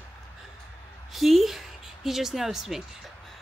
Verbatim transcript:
He, he just knows me.